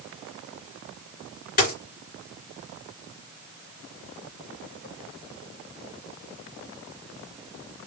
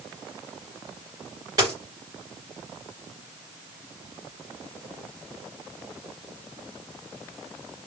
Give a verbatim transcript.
(no speech)